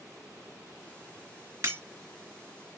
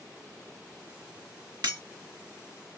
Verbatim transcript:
(no speech)